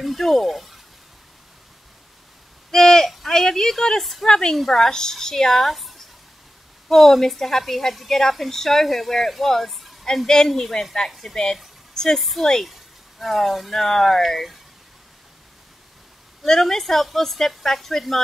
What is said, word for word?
door. There, hey, have you got a scrubbing brush? She asked. Poor Mister Happy had to get up and show her where it was, and then he went back to bed, to sleep. Oh no. Little Miss Helpful stepped back to admire